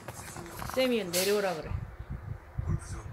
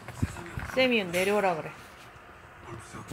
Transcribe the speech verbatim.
쌤이 내려오라 그래.